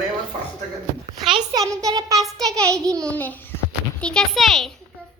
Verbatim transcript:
পাঁচ টাকা দিই। আচ্ছা আমি তোরে পাঁচ টাকাই দিই মনে, ঠিক আছে?